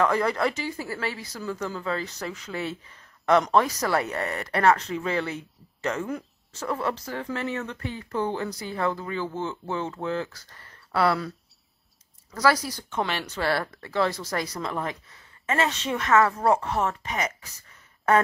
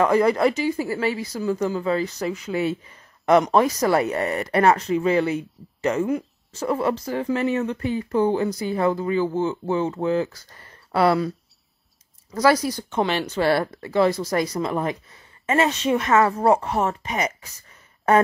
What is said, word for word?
I, I, I do think that maybe some of them are very socially um, isolated and actually really don't sort of observe many other people and see how the real wor- world works. Um, because I see some comments where guys will say something like, unless you have rock hard pecs,